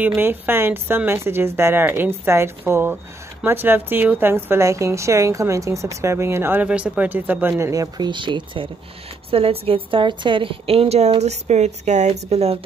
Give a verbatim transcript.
You may find some messages that are insightful. Much love to you. Thanks for liking, sharing, commenting, subscribing, and all of your support is abundantly appreciated. So let's get started. Angels, spirits, guides, beloved